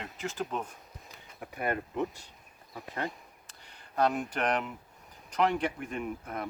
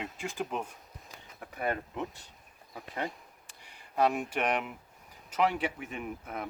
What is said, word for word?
just above a pair of buds, okay, and um, try and get within um,